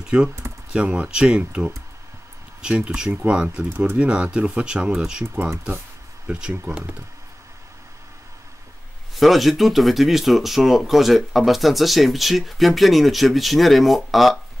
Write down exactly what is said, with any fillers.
mettiamo a cento, centocinquanta di coordinate, lo facciamo da cinquanta per cinquanta. Per oggi è tutto, avete visto, sono cose abbastanza semplici, pian pianino ci avvicineremo a